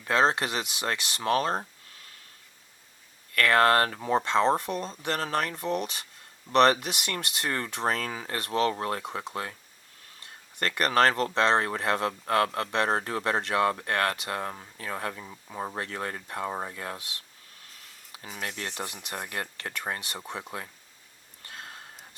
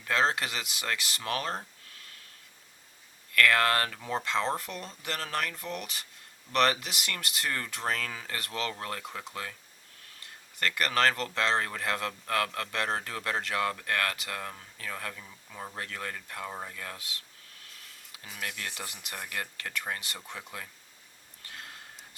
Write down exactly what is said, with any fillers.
better because it's like smaller and more powerful than a nine volt, but this seems to drain as well really quickly. I think a nine volt battery would have a, a, a better, do a better job at um, you know, having more regulated power, I guess, and maybe it doesn't uh, get get drained so quickly.